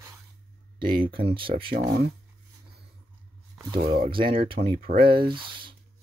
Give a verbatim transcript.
Dave Concepcion, Doyle Alexander, Tony Perez,